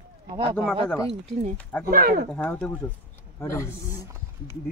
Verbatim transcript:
একদম মাথা যাবা একদম মাথা হ্যাঁ ওটা বুঝো ওটা